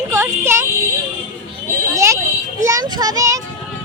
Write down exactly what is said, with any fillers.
করতে দেখলাম সবে